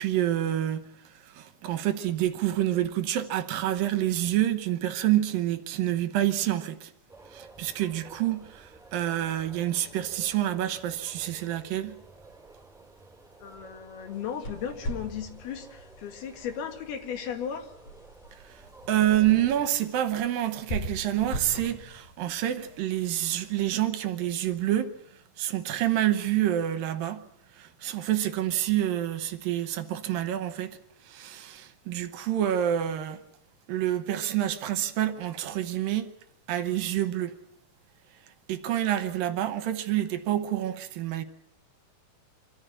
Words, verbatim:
puis euh, qu'en fait, il découvre une nouvelle culture à travers les yeux d'une personne qui, n'est, qui ne vit pas ici, en fait. Puisque du coup, il euh, y a une superstition là-bas, je sais pas si tu sais c'est laquelle. Euh, non, je veux bien que tu m'en dises plus. Je sais que c'est pas un truc avec les chats noirs. Euh, non, c'est pas vraiment un truc avec les chats noirs, c'est en fait les, les gens qui ont des yeux bleus sont très mal vus euh, là-bas. En fait, c'est comme si euh, c'était, ça porte malheur en fait. Du coup, euh, le personnage principal, entre guillemets, a les yeux bleus. Et quand il arrive là-bas, en fait, lui, il n'était pas au courant que c'était une maladie.